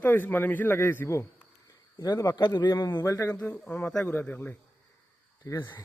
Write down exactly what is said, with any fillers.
তো মানে মেশিন লাগিয়েছি বো, এখানে তো বাক্কা দূরে আমার মোবাইলটা কিন্তু আমার মাথায় ঘুরা দেখলে, ঠিক আছে।